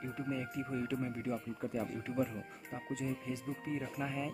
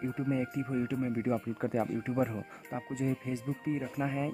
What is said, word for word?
YouTube में active हो, YouTube में वीडियो अपलोड करते आप यूट्यूबर हो, तो आपको जो है फेसबुक भी रखना है